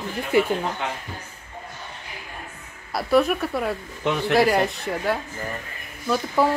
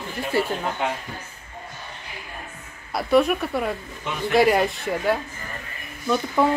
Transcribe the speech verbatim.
Действительно. А тоже, которая тоже горящая, да? Да. Ну это, по-моему,